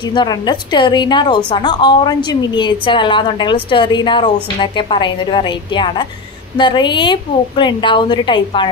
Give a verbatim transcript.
എന്ന് പറയുന്നത് സ്റ്റെറീന റോസാണ്. Orange miniature അല്ലാന്നുണ്ടെങ്കിൽ സ്റ്റെറീന റോസ് എന്നൊക്കെ പറയുന്നൊരു വെറൈറ്റിയാണ്. നിറയെ പൂക്കൾ ഉണ്ടാവുന്നൊരു ടൈപ്പാണ്